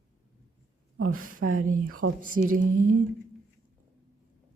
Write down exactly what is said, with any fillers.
آفرین. خب زیرین.